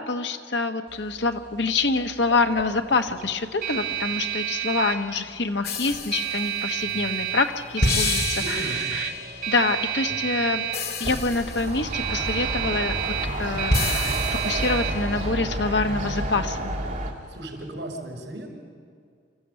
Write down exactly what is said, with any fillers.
Получится вот, э, слова увеличение словарного запаса за счет этого, потому что эти слова, они уже в фильмах есть, значит, они в повседневной практике используются. Да, и то есть, э, я бы на твоем месте посоветовала вот, э, фокусироваться на наборе словарного запаса. Слушай, это классный совет.